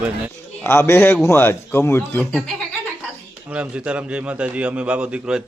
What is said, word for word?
આ બે હું આજ કમુટ્યું રામ સીતારામ જય માતાજી. અમે બાપો દીકરો